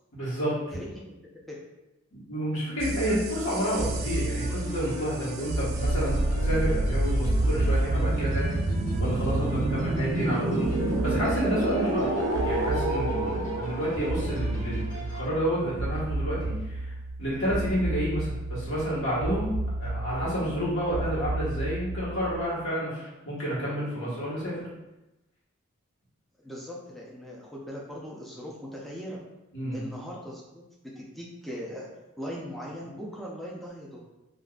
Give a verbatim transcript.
بالضبط. مش فكرة هي الفرصة عمرها ما بتضيع، يعني الفرصة تفضل مفتوحة، بس أنت مثلًا تسافر تتجوز وتستقر شوية تاني وبعد كده ترجع، والّا خلاص هتفضل مكمّل حياتي هنا على طول؟ بس حاسس إن ده سؤال مش منطقي، يعني حاسس إنه إن دلوقتي أبُص لل لل للقرار دوّة اللي أنا هاخده دلوقتي للتلات سنين اللي جايين مثلًا، بس مثلًا بعدهم ع على حسب الظروف بقى وقتها هتبقى عاملة إزاي، ممكن أقرر بقى أنا فعلًا ممكن أكمّل في مصر والّا أسافر. بالضبط، لإن خُد بالك برضه الظروف متغيّرة، إمم. النهارده الظروف بتدّيك line معيّن، بُكرة الline ده هيتغيّر.